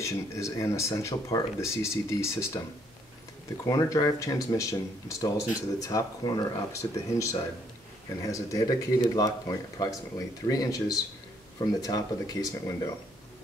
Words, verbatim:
is an essential part of the C C D system. The corner drive transmission installs into the top corner opposite the hinge side and has a dedicated lock point approximately three inches from the top of the casement window.